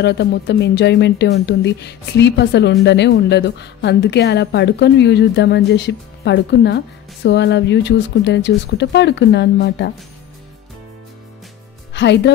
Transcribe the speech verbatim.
తర్వాత మొత్తం ఎంజాయ్మెంటే ఉంటుంది, స్లీప్ అసలు ఉండనే ఉండదు. అందుకే అలా పడుకొని వ్యూ చూద్దామని చేసి పడుకున్నా. సో అలా వ్యూ చూసుకుంటేనే చూసుకుంటే పడుకున్నా అనమాట. హైదరాబాద్